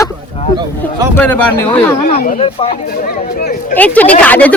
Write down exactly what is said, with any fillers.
सबैले बाँड्ने हो यो एकचोटि खाँदै त